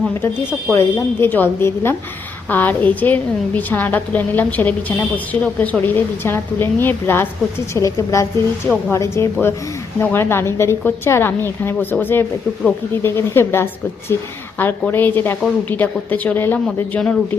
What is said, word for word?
Thermometer দিয়ে সব করে দিলাম, দিয়ে জল দিয়ে দিলাম। আর এই যে বিছানাটা তুলে নিলাম, ছেলে বিছানায় বসেছিল, ওকে শরীরে বিছানা তুলে নিয়ে ব্রাশ করছি, ছেলেকে ব্রাশ দিয়ে দিচ্ছি। ও ঘরে যে ওখানে দাঁড়িয়ে দাঁড়িয়ে করছে আর আমি এখানে বসে বসে একটু প্রকৃতি দেখে দেখে ব্রাশ করছি। আর করে এই যে দেখো রুটিটা করতে চলে এলাম ওদের জন্য। রুটি